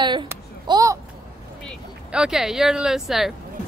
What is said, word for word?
Oh! Okay, you're the loser.